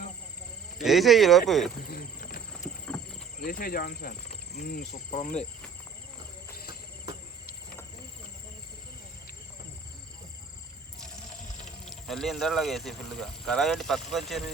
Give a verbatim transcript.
వేసేయి లోపు వేసే Johnson super ఉంది. మళ్ళీ ఇందరిలాగా వేసి ఫుల్గా కళాయి పక్కకు వచ్చారు.